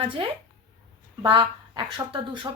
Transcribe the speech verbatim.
মাঝে বা এক সপ্তাহ দু সপ্তাহ